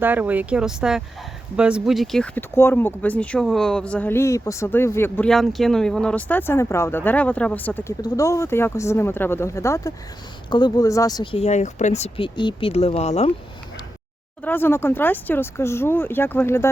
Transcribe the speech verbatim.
дерево, яке росте без будь-яких підкормок, без нічого взагалі, посадив, як бур'ян кинув і воно росте, це неправда. Дерева треба все-таки підгодовувати, якось за ними треба доглядати. Коли були засухи, я їх, в принципі, і підливала. Одразу на контрасті розкажу, як виглядає